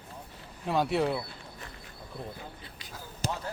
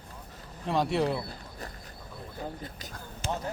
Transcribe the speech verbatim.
그냥 안 뛰어요.